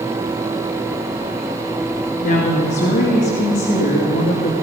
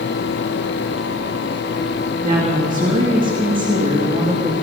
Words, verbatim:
Now, Missouri is considered one of the